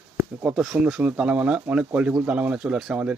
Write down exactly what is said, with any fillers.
কত সুন্দর সুন্দর তালামানা, অনেক কোয়ালিটিফুল তালামানা চলে আসছে আমাদের